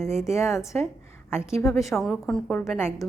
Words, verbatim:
দেয়া আছে আর কিভাবে সংরক্ষণ করবেন একদম